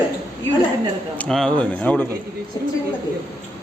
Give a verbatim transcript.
ആ അത് തന്നെ അവിടെ